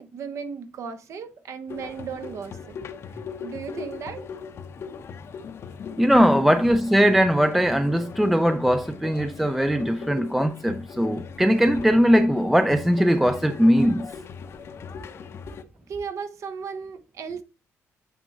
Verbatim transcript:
women gossip and men don't gossip. Do you think that? You know, what you said and what I understood about gossiping, it's a very different concept. So, can you, can you tell me, like, what essentially gossip means? Talking about someone else